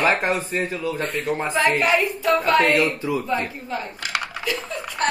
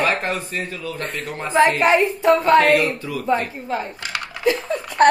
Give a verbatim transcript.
Vai cair o seis de novo, já pegou uma Vai cair, então já vai. Peguei o truque. Vai que vai.